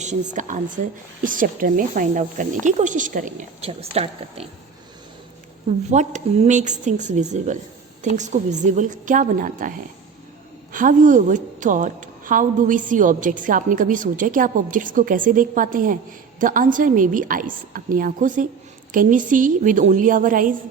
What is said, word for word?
Questions का answer इस chapter में फाइंड आउट करने की कोशिश करेंगे। चलो स्टार्ट करते हैं। What makes things visible, things को विजिबल क्या बनाता है। Have you ever thought how do we see objects, क्या आपने कभी सोचा कि आप ऑब्जेक्ट्स को कैसे देख पाते हैं। The answer may be eyes, अपनी आंखों से। Can we C with only our eyes,